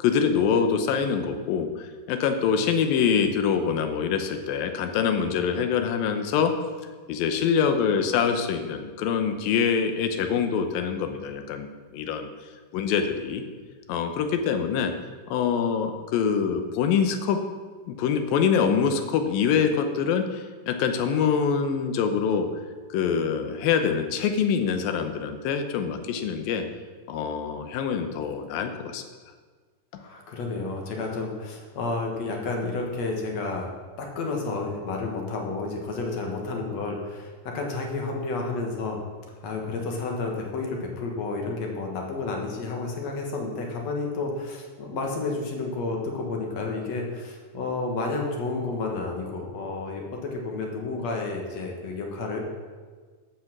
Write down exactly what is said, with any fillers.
그들의 노하우도 쌓이는 거고 약간 또 신입이 들어오거나 뭐 이랬을 때 간단한 문제를 해결하면서 이제 실력을 쌓을 수 있는 그런 기회의 제공도 되는 겁니다. 약간 이런 문제들이. 어 그렇기 때문에 어 그 본인 스컵 본 본인의 업무 스컵 이외의 것들은 약간 전문적으로 그 해야 되는 책임이 있는 사람들한테 좀 맡기시는 게 어 향후에는 더 나을 것 같습니다. 그러네요. 제가 좀 어 그 약간 이렇게 제가 딱 끊어서 말을 못하고 이제 거절을 잘 못하는 걸 약간 자기 합리화하면서 '아 그래도 사람들한테 호의를 베풀고 이런 게 뭐 나쁜 건 아니지.' 하고 생각했었는데 가만히 또 어 말씀해 주시는 거 듣고 보니까요. 이게 어 마냥 좋은 것만은 아니고 어 이 어떻게 보면 누군가의 이제 그 역할을